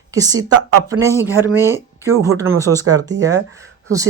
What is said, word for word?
कि सीता अपने ही घर में क्यों घुटन महसूस करती है। तो